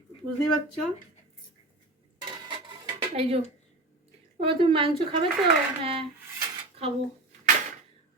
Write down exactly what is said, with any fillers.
বুঝতেই পারছো। এই যে বাবা তুমি মাংস খাবে তো? হ্যাঁ খাবো।